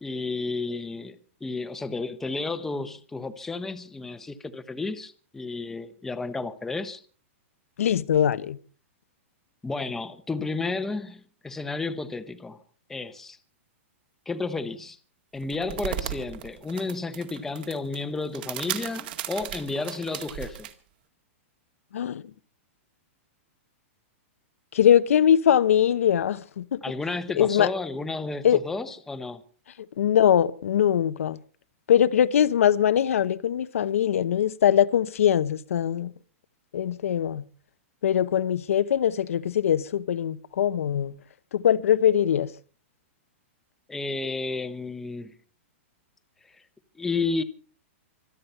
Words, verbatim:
y, y, o sea, te, te leo tus, tus opciones y me decís qué preferís y, y arrancamos, ¿querés? Listo, dale. Bueno, tu primer escenario hipotético es, ¿qué preferís? ¿Enviar por accidente un mensaje picante a un miembro de tu familia o enviárselo a tu jefe? ¡Ah! Creo que mi familia ¿Alguna vez te es más... pasó alguno de estos dos o no? No, nunca. Pero creo que es más manejable con mi familia, ¿no? Está la confianza, está el tema. Pero con mi jefe, no sé, creo que sería súper incómodo. ¿Tú cuál preferirías? Eh, y